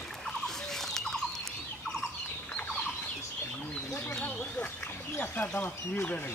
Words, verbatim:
একটা দাম তুই বেড়াই